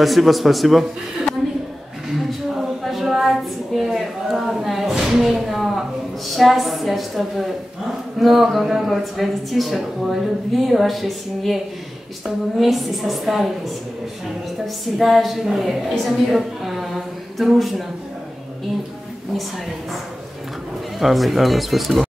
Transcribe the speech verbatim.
Спасибо, спасибо. Хочу пожелать тебе, главное, семейного счастья, чтобы много-много у тебя детишек было, любви в вашей семье, и чтобы вместе состарились, чтобы всегда жили э, дружно и не ссорились. Аминь, аминь, спасибо.